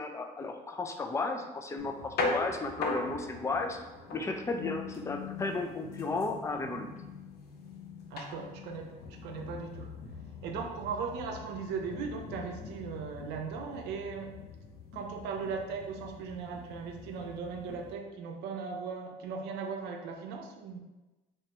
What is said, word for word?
Alors, TransferWise, anciennement TransferWise, maintenant le nom c'est Wise, le fait très bien. C'est un très bon concurrent à Revolut. D'accord, je ne connais, je connais pas du tout. Et donc, pour en revenir à ce qu'on disait au début, donc tu investis euh, là-dedans. Et quand on parle de la tech au sens plus général, tu investis dans des domaines de la tech qui n'ont pas à voir, qui n'ont rien à voir avec la finance ou...